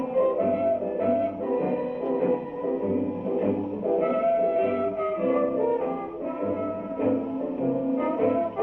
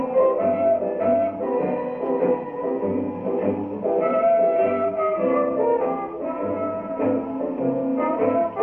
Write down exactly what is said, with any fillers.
(no speech)